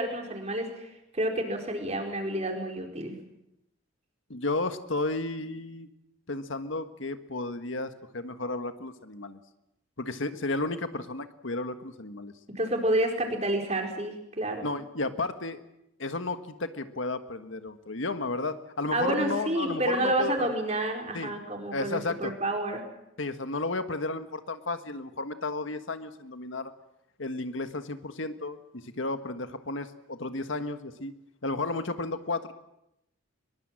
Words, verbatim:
con los animales, creo que no sería una habilidad muy útil. Yo estoy pensando que podría escoger mejor hablar con los animales. Porque se, sería la única persona que pudiera hablar con los animales. Entonces lo podrías capitalizar, sí, claro. No, y aparte, eso no quita que pueda aprender otro idioma, ¿verdad? A lo mejor ah, bueno, no, sí, lo pero no lo vas puede... a dominar, sí, ajá, como es, con superpower. Sí, o sea, no lo voy a aprender a lo mejor tan fácil, a lo mejor me tardo diez años en dominar el inglés al cien por ciento, y si quiero aprender japonés, otros diez años, y así. A lo mejor a lo mucho aprendo cuatro.